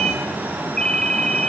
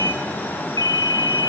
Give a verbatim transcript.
(no speech)